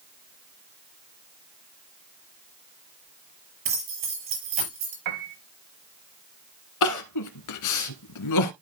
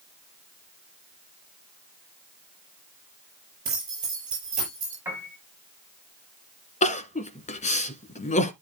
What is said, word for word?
No.